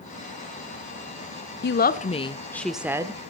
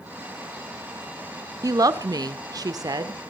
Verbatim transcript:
He loved me, she said.